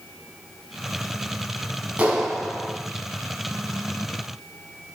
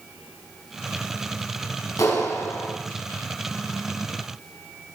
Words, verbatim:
(no speech)